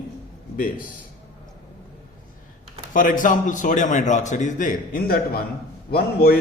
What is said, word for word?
base. For example, sodium hydroxide is there. In that one, one O H